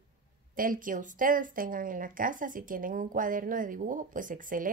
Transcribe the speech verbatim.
del que ustedes tengan en la casa. Si tienen un cuaderno de dibujo, pues excelente.